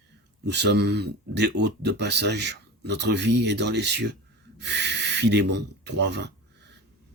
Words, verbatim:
Nous sommes des hôtes de passage, notre vie est dans les cieux. Philémon trois vingt.